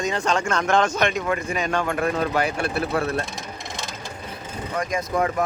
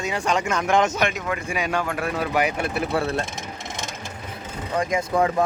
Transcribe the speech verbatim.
பார்த்தீங்கன்னா சலக்குன்னு அந்த ஆள் சால்ட்டி போட்டுச்சுன்னா என்ன பண்ணுறதுன்னு ஒரு பயத்தில் திருப்புறதில்ல. Okay squad.